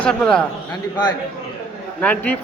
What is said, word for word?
আপনারা ninety five ninety